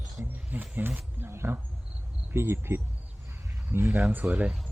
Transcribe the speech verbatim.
เห็นไหมเอ้าพี่หยิบผิดนี่กำลังสวยเลย